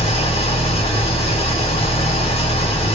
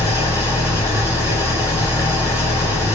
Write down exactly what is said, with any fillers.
(no speech)